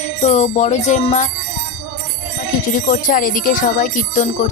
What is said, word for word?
তো বড় জেম্মা খিচুড়ি করছে আর এদিকে সবাই কীর্তন করছে।